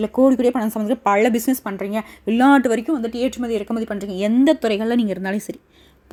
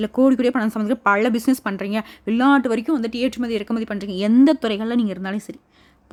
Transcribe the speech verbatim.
இல்லை கோடி கோடியாக பணம் சம்மந்தம் பல பிஸ்னஸ் பண்ணுறீங்க, வெளிநாட்டு வரைக்கும் வந்துட்டு ஏற்றுமதி இறக்குமதி பண்ணுறீங்க, எந்த துறைகளில் நீங்கள் இருந்தாலும் சரி